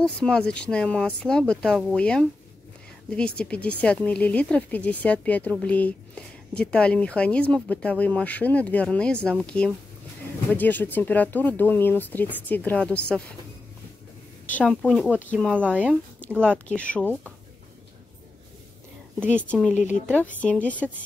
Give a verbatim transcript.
Смазочное масло бытовое двести пятьдесят миллилитров, пятьдесят пять рублей. Детали механизмов, бытовые машины, дверные замки. Выдерживают температуру до минус тридцати градусов. Шампунь от Ямалая, гладкий шелк, двести миллилитров, семьдесят